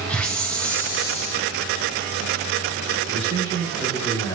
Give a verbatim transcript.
Listening to music is a good